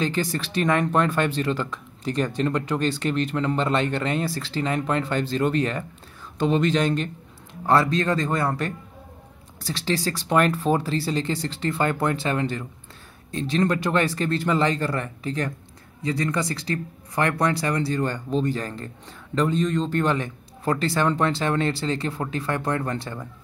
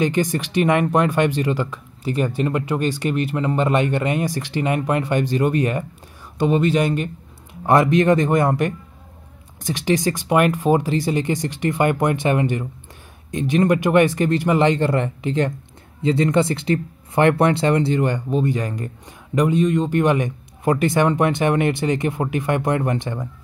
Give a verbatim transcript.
लेके sixty nine point five zero तक, ठीक है। जिन बच्चों के इसके बीच में नंबर लाई कर रहे हैं या sixty nine point five zero भी है तो वो भी जाएंगे। आरबीए का देखो यहाँ पे sixty six point four three से लेके sixty five point seven zero, जिन बच्चों का इसके बीच में लाई कर रहा है, ठीक है, या जिनका sixty five point seven zero है वो भी जाएंगे। डब्ल्यू यू पी वाले forty seven point seven eight से लेके forty five point one seven,